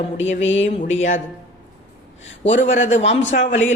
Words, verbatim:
முடியவே முடியாது. ஒருவரது வம்சாவளியில்